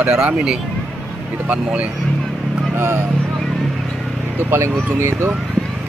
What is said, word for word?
Ada rame nih di depan mallnya. Nah, itu paling ujungnya itu